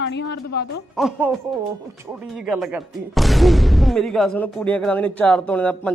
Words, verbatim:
ਰਾਣੀ ਹਾਰ ਦਵਾ ਦੋ। ਓਹ ਛੋਟੀ ਜੀ ਗੱਲ ਕਰਤੀ। ਮੇਰੀ ਗੱਲ ਸੁਣ, ਕੁੜੀਆਂ ਕਰਾਉਂਦੇ ਨੇ ਚਾਰ ਤੋਲੇ ਦਾ